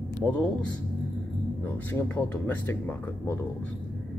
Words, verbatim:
models. No, Singapore domestic market models.